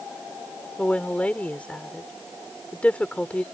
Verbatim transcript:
But when a lady is added, the difficulty